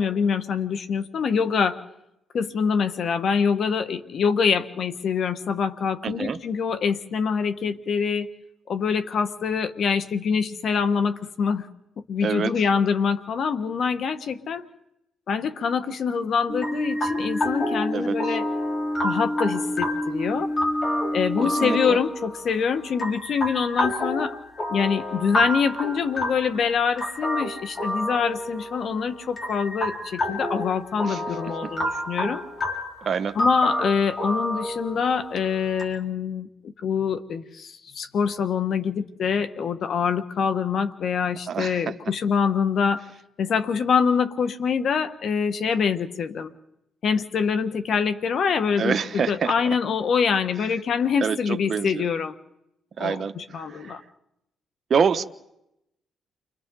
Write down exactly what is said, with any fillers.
Bilmiyorum sen ne düşünüyorsun ama yoga kısmında mesela ben yogada i yoga yapmayı seviyorum sabah Hı kalktığımda. hı. Çünkü o esneme hareketleri, o böyle kasları, ya, işte, güneşi selamlama kısmı, vücudu Evet. uyandırmak falan bunlar gerçekten bence kan akışını hızlandırdığı için insanın kendini Evet. böyle rahat da hissettiriyor. Eee, bunu Kesinlikle. seviyorum, çok seviyorum. Çünkü bütün gün ondan sonra, yani, düzenli yapınca bu böyle bel ağrısıymış, işte, diz ağrısıymış falan onları çok fazla şekilde azaltan da bir durum olduğunu düşünüyorum. Aynen. Ama, eee, onun dışında, emm, bu, eee, spor salonuna gidip de orada ağırlık kaldırmak veya, işte, koşu bandında mesela koşu bandında koşmayı da, eee, şeye benzetirdim. Hamsterların tekerlekleri var ya böyle Evet. aynen o o yani. Böyle kendimi hamster Evet, gibi çok benziyor. hissediyorum o Aynen. koşu bandında. Ya, o s